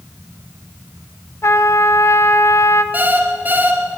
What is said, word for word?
(no speech)